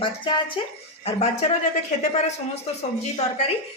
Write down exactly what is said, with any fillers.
বাচ্চা আছে আর বাচ্চারা যাতে খেতে পারে সমস্ত সবজি তরকারি